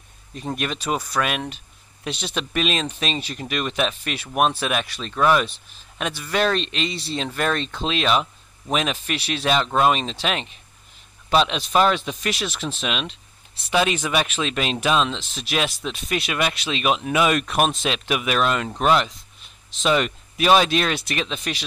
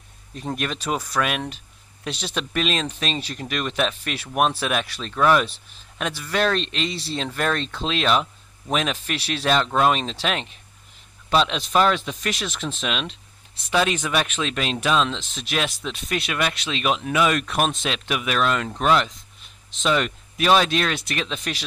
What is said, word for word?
You can give it to a friend. There's just a billion things you can do with that fish once it actually grows. And it's very easy and very clear when a fish is outgrowing the tank. But as far as the fish is concerned, studies have actually been done that suggest that fish have actually got no concept of their own growth. So the idea is to get the fish